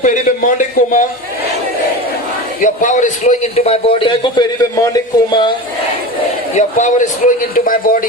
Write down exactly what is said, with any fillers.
Your power is flowing into my body. Your power is flowing into my body.